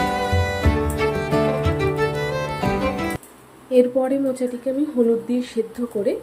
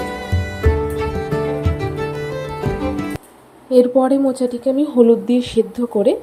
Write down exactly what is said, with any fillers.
এরপরে মোচাটিকে আমি হলুদ দিয়ে সিদ্ধ করে